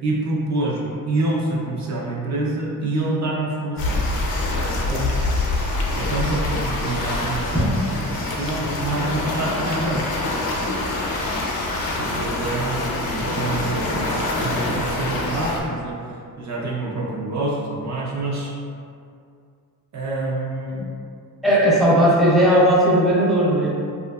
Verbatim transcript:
e propôs-me eu ser comercial na empresa e ele dar-me a formação. Então, já tenho o meu próprio negócio e tudo mais, mas hum, É, essa audácia já é a audácia de vendedor, não é?